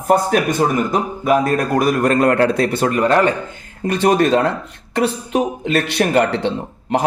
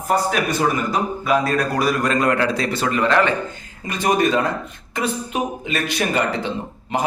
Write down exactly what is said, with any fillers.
First episode നിർത്തും. ഗാന്ധിയുടെ കൂടുതൽ വിവരങ്ങളുമായിട്ട് അടുത്ത എപ്പിസോഡിൽ വരാം അല്ലേ. എങ്കിൽ ചോദ്യം ഇതാണ്, ക്രിസ്തു ലക്ഷ്യം കാട്ടിത്തന്നു.